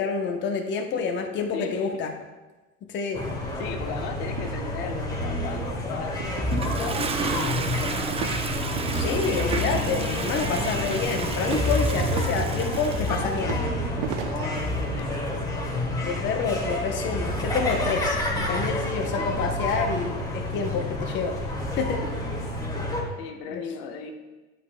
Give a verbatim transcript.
un montón de tiempo y además tiempo sí. que te gusta. Sí. Sí, porque además tenés que entender lo que Sí, olvidate, no lo pasás re bien. Para mí todo se asocia a tiempo que pasa bien. El perro te resume. Yo tengo tres. También si lo saco a pasear y es tiempo que te lleva. Sí, pero es lindo de